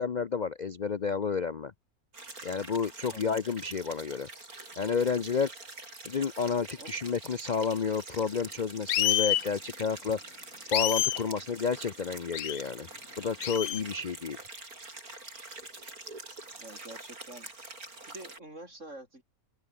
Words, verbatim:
sistemlerde var. Ezbere dayalı öğrenme. Yani bu çok yaygın bir şey bana göre. Yani öğrencilerin analitik düşünmesini sağlamıyor, problem çözmesini ve gerçek hayatla bağlantı kurmasını gerçekten engelliyor yani. Bu da çoğu iyi bir şey değil. Yani gerçekten bir de üniversite hayatı